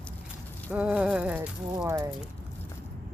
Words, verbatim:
Good boy.